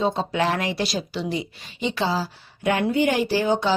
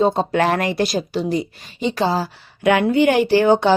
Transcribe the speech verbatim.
ఒక ప్లాన్ అయితే చెప్తుంది. ఇక రణ్వీర్ అయితే ఒక